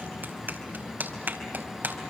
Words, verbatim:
(no speech)